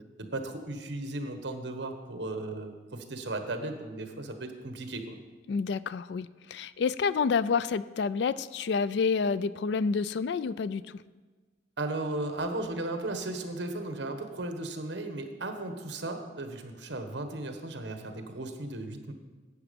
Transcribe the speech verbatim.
de pas trop utiliser mon temps de devoir pour, heu, profiter sur la tablette, donc des fois ça peut être compliqué, quoi. Mmh, d'accord, oui. Est-ce qu'avant d'avoir cette tablette, tu avais, heu, des problèmes de sommeil ou pas du tout? Alors, heu, avant je regardais un peu la série sur mon téléphone, donc j'avais un peu de problème de sommeil, mais avant tout ça, heu, vu que je me couchais à vingt et une heures trente, j'arrivais à faire des grosses nuits de huit